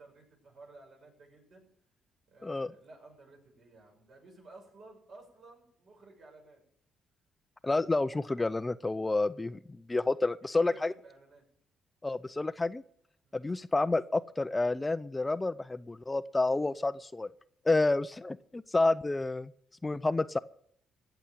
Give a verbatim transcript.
اندر ريتد في حوار الاعلانات ده جدا. اه آه لا اندر ريتد ايه يا عم، ده ابو يوسف اصلا اصلا مخرج اعلانات. انا عايز- لا هو مش مخرج اعلانات، هو بي... بيحط إعلانات. بس اقول لك حاجه. بيكتب اعلانات. اه بس اقول لك حاجه. ابي يوسف عمل اكتر اعلان لرابر بحبه، اللي هو بتاع هو وسعد الصغير. آه سعد، آه، اسمه إيه؟ محمد سعد.